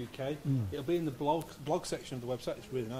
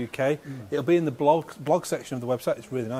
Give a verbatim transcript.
U K. Mm. It'll be in the blog blog section of the website. It's really nice.